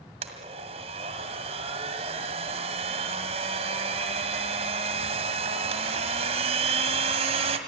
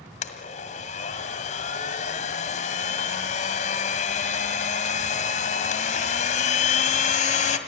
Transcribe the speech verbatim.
(no speech)